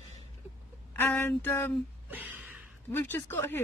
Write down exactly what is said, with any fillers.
And um, we've just got here.